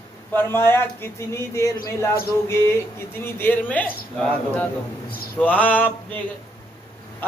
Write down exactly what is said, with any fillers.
फरमाया कितनी देर में ला दोगे, कितनी देर में ला दोगे। तो आपने